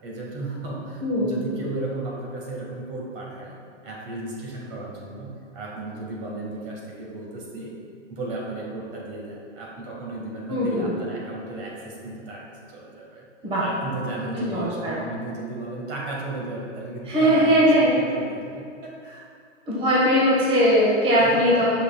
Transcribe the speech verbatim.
এজন্য হুম। যদি কেউ এরকম আপনার কাছে এরকম কোড পাঠায় অ্যাপ রেজিস্ট্রেশন করার জন্য, আর আপনি যদি বলেন বিকাশ থেকে বলতেছি, বলে আপনার এই কোডটা দিয়ে দেন। আপনি কখনোই দিবেন না। হুম, দিলে হুম। আপনার অ্যাকাউন্টের অ্যাক্সেস কিন্তু তার কাছে চলে যাবে। আর বাহ! আপনি তো জানেন কি যে এই চমৎকার! সময়ের মধ্যে যদি বলেন টাকা চলে যাবে তাহলে কিন্তু হ্যাঁ, টাকা হ্যাঁ, হচ্ছে হ্যাঁ। সমস্যা নেই। ভয় পেয়ে হচ্ছে কেয়ারফুলি তখন